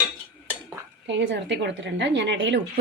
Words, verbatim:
തേങ്ങ ചേർത്തി കൊടുത്തിട്ടുണ്ട്. ഞാൻ ഇടയിൽ ഉപ്പ്